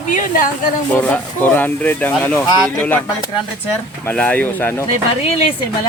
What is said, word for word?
View na ang kanang four hundred ang ano, kilo lang. Malayo sa ano. May bariles eh.